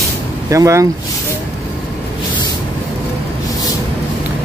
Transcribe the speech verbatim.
Siang Bang.